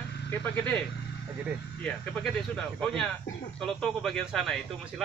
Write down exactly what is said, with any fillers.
Ke Pak Gede. Pak Gede. Iya, ke Pak Gede sudah. Pokoknya kalau toko bagian sana itu masih